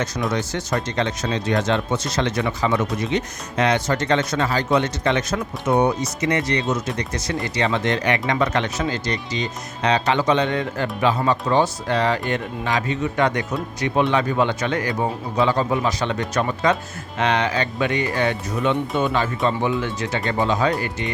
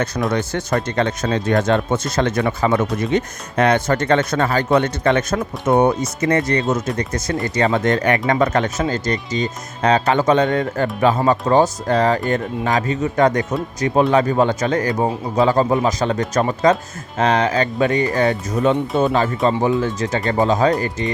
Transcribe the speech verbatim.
কালেকশনও রয়েছে ছয়টি কালেকশনে দুই হাজার পঁচিশ সালের জন্য খামার উপযোগী ছয়টি কালেকশনে হাই কোয়ালিটির কালেকশন। তো স্ক্রিনে যে গরুটি দেখতেছেন এটি আমাদের এক নাম্বার কালেকশন। এটি একটি কালো কালারের ব্রাহ্মা ক্রস। এর নাভিটা দেখুন, ট্রিপল নাভি বলা চলে এবং গলা কম্বল মার্শাল্লাহ বেশ চমৎকার, একবারই ঝুলন্ত নাভি কম্বল যেটাকে বলা হয়। এটি